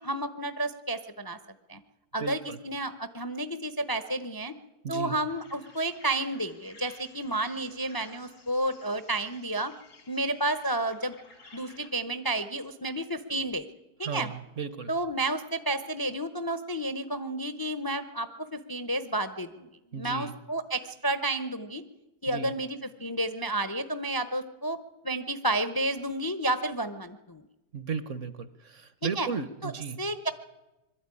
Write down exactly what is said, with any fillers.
हम अपना ट्रस्ट कैसे बना सकते हैं? अगर बिल्कुल। किसी ने अ, हमने किसी से पैसे लिए हैं, तो जी। हम उसको एक टाइम देंगे। जैसे कि मान लीजिए मैंने उसको अ, टाइम दिया, मेरे पास अ, जब दूसरी पेमेंट आएगी उसमें भी फ़िफ़्टीन डेज़, ठीक है? हाँ, बिल्कुल। तो मैं उससे पैसे ले रही हूँ, तो मैं उससे ये नहीं कहूँगी कि मैं आपको फ़िफ़्टीन डेज़ बाद दे दूँगी। मैं जी, उसको एक्स्ट्रा टाइम दूँगी कि जी। अगर मेरी फ़िफ़्टीन डेज़ में आ रही है, तो मैं या तो उसको ट्वेंटी फ़ाइव डेज़ दूँगी या फिर वन मंथ दूँगी। बिल्कुल, बिल्कुल। ठीक है? बिल्कुल, तो जी। इससे क्या